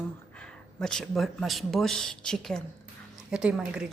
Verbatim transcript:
Mushbush chicken. Ito yung mga ingredients.